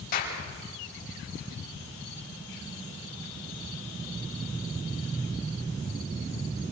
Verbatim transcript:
(no speech)